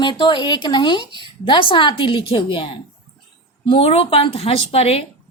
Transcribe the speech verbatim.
में तो एक नहीं दस हाथी लिखे हुए हैं। मोरो पंथ हंस पड़े,